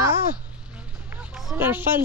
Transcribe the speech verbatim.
Ah, got a fun